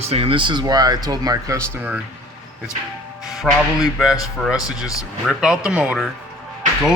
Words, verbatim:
And this is why I told my customer it's probably best for us to just rip out the motor, go